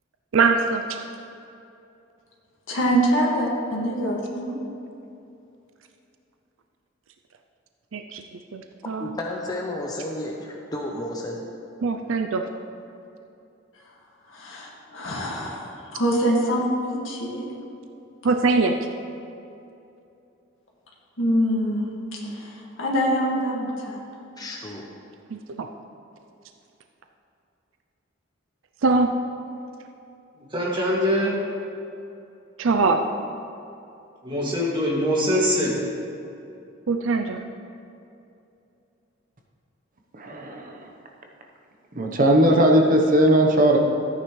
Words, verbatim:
مرسا. چند چنده؟ من نگاه کنم. یکی دو تا سه محسن یک دو محسن محسن دو حسین سام چی؟ حسین یک ادایم نمیتن شو سام سام چنده؟ چهار محسن دوی محسن سه بوتن جان ما چنده خلیفه سه من چهار